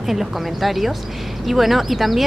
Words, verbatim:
en los comentarios. Y bueno, y también